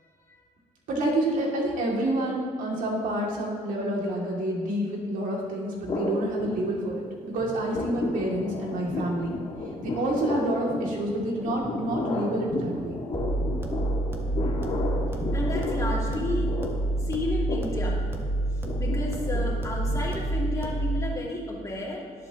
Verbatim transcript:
But like you said, like, I think everyone on some part, some level or the other, they deal with a lot of things, but they don't have a label for it. Because I see my parents and my family, they also have a lot of issues, but they do not do not label it that way. And that's largely seen in India because uh, outside of India, people are very aware